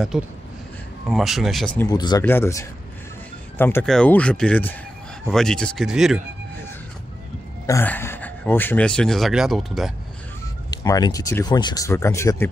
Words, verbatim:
А тут в машину я сейчас не буду заглядывать. Там такая лужа перед водительской дверью. В общем, я сегодня заглядывал туда. Маленький телефончик, свой конфетный